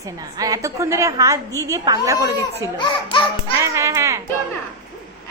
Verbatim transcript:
না আর এতক্ষণ ধরে হাত দিয়ে দিয়ে পাগলা করে দিচ্ছিল। হ্যাঁ হ্যাঁ হ্যাঁ